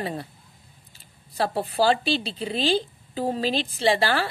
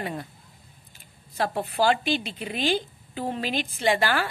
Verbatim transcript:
பண்ணுங்க. ஸோ அப்போ forty degree two மினிட்ஸில் தான்